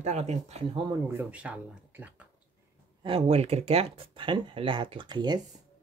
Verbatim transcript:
هدا غادي نطحنهم ونولوا ان شاء الله نتلاقاو. ها هو الكركاع تطحن على هاد القياس.